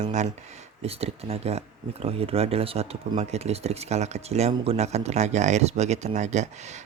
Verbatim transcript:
dengan listrik tenaga mikrohidro adalah suatu pembangkit listrik skala kecil yang menggunakan tenaga air sebagai tenaga